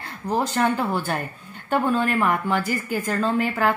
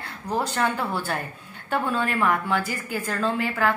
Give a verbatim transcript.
वो शांत हो जाए। तब उन्होंने महात्मा जी के चरणों में प्रार्थना